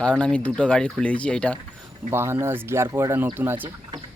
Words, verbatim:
কারণ আমি দুটো গাড়ি খুলে দিয়েছি। এইটা বাহান্ন গিয়ার পর এটা নতুন আছে,